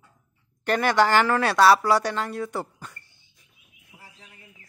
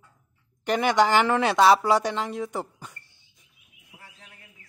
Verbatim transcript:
Kene tak nganu nih, tak upload nang YouTube.